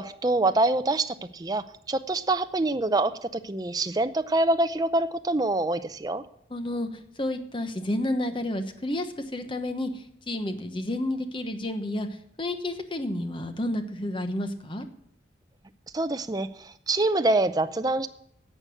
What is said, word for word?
ふと話題を出した時や、ちょっとしたハプニングが起きた時に自然と会話が広がることも多いですよ。あの、そういった自然な流れを作りやすくするために、チームで事前にできる準備や雰囲気作りにはどんな工夫がありますか？そうですね。チームで雑談